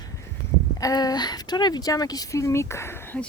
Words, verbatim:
E, wczoraj widziałam jakiś filmik,